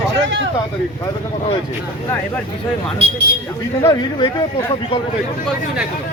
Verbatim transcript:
খুব তাড়াতাড়ি সাহেবের কথা হয়েছে না, এবার বিষয় মানুষের বিকল্প